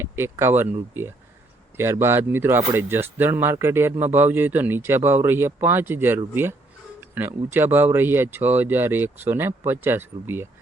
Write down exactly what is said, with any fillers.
એકાવન રૂપિયા। ત્યારબાદ મિત્રો આપણે જસદણ માર્કેટ યાર્ડમાં ભાવ જોઈએ તો નીચા ભાવ રહ્યા પાંચ હજાર રૂપિયા અને ઊંચા ભાવ રહ્યા છ હજાર એકસો ને પચાસ રૂપિયા।